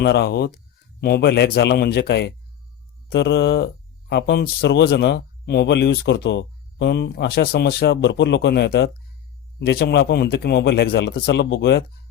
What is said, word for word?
आहोत mobile hack झाला म्हणजे काय. तर आपण सर्वजण मोबाईल यूज करतो, पण अशा समस्या भरपूर लोकांना येतात ज्याच्यामुळे आपण म्हणतो की मोबाईल हॅक झाला. तर चला बघूयात